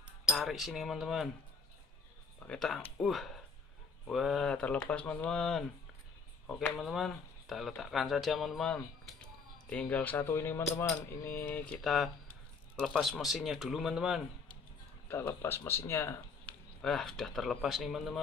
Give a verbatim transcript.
tarik sini teman-teman, pakai tang. Uh, wah terlepas teman-teman. Oke teman-teman, kita letakkan saja teman-teman. Tinggal satu ini teman-teman. Ini kita lepas mesinnya dulu teman-teman. Kita lepas mesinnya. Wah, sudah terlepas nih teman-teman.